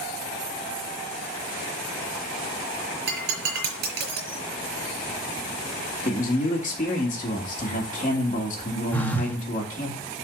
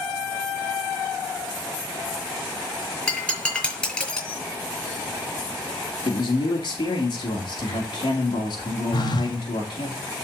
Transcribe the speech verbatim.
It was a new experience to us to have cannonballs come rolling right into our camp.